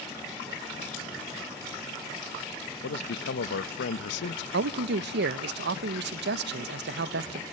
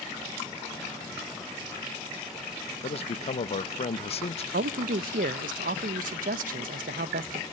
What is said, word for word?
What has become of our friend Hassan? All we can do here is to offer you suggestions as to how best to